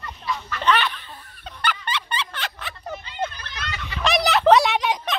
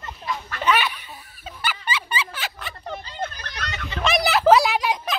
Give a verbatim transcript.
Wala, wala na.